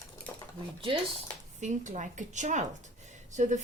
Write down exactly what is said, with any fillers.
We just think like a child. So the